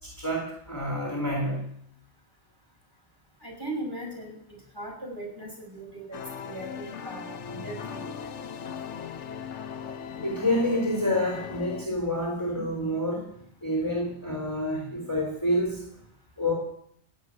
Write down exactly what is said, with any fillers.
struck uh, reminder. I can imagine it's hard to witness a beauty that's clearly uh, underneath. It really it is uh, makes you want to do more, even uh, if I feels